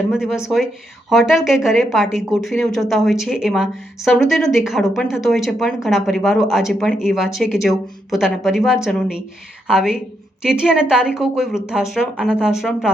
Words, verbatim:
જન્મદિવસ હોય હોટલ કે ઘરે પાર્ટી ગોઠવીને ઉજવતા હોય છે, એમાં સમૃદ્ધિનો દેખાડો પણ થતો હોય છે. પણ ઘણા પરિવારો આજે પણ એવા છે કે જેઓ પોતાના પરિવારજનોની આવે તિથિ અને તારીખો કોઈ વૃદ્ધાશ્રમ, અનાથાશ્રમ,